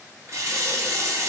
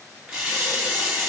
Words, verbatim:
(no speech)